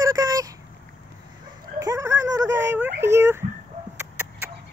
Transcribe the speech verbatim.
little guy. Come on, little guy. Where are you?